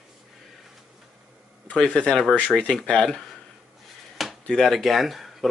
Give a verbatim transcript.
twenty-fifth anniversary ThinkPad. Do that again.